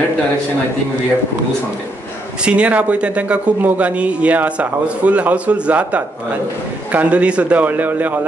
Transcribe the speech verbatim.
Direction, I think we have to do something. Senior हा पळय तांकां खूब मोग आनी हे आसा हाऊसफुल हाऊसफुल जातात. कांदोली सुद्दां व्हडले व्हडले हॉल